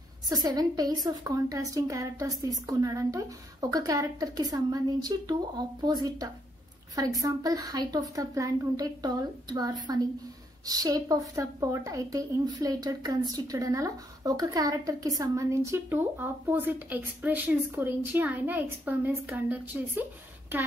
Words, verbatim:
so seven pairs of contrasting characters తీసుకున్నాడంటే ఒక character కి సంబంధించి two opposite, for example height of the plant ఉంటే tall, dwarf అని, shape of the pot అయితే inflated, constricted అని అలా ఒక క్యారెక్టర్ కి సంబంధించి టూ ఆపోజిట్ ఎక్స్ప్రెషన్స్ గురించి ఆయన ఎక్స్పెరిమెంట్స్ కండక్ట్ చేసి